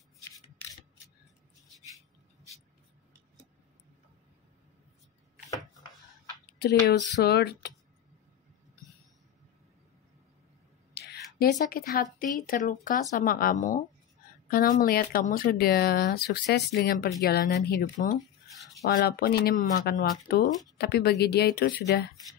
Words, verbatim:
Treasure. Dia sakit hati, terluka sama kamu karena melihat kamu sudah sukses dengan perjalanan hidupmu. Walaupun ini memakan waktu, tapi bagi dia itu sudah